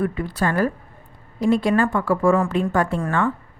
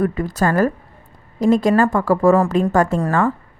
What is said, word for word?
YouTube channel. இன்றைக்கி என்ன பார்க்க போகிறோம் அப்படின்னு பார்த்தீங்கன்னா,